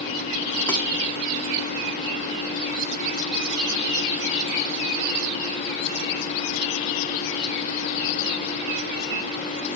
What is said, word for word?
(no speech)